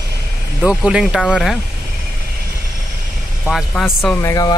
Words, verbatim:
दो cooling tower है, पाँच पाँच सौ मेगावाट